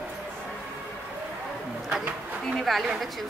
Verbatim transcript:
అది దీని వాల్యూ అంటే చూసి